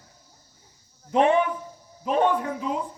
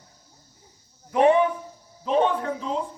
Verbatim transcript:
Those, those Hindus